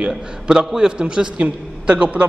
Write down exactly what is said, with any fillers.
Brakuje w tym wszystkim tego